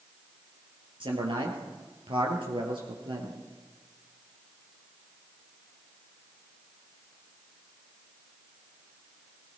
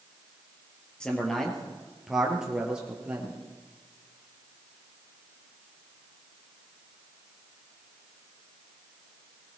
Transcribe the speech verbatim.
December ninth, Pardon to Rebels for Clement.